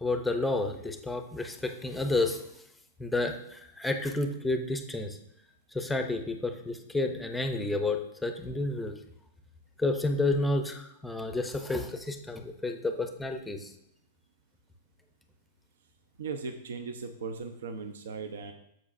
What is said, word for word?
about the law, they stop respecting others. The attitude creates distance. Society, people feel scared and angry about such individuals. Corruption does not uh, just affect the system, it affects the personalities. Yes, it changes a person from inside, and